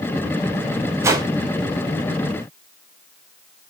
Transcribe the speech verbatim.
(no speech)